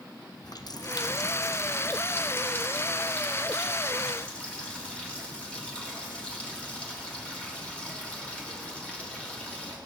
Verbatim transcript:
(no speech)